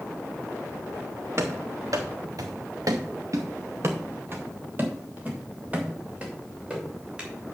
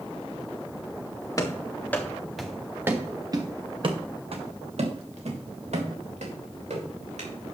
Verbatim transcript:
(no speech)